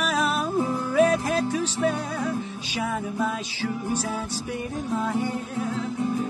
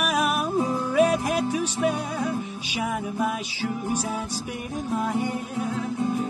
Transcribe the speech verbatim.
I'm redhead to spare, shining my shoes and spitting my hair.